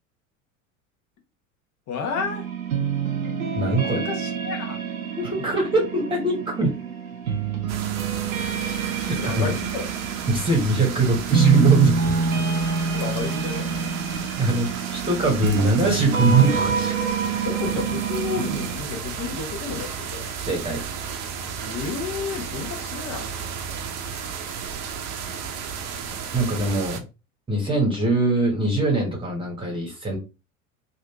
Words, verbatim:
わあ。何これ。昔や。これ何これ。やばい。にせんにひゃくろくじゅうよんど。あの一株ななじゅうごまん個。正解。ええー、なんかでもにせんにじゅうねんとかの段階でせん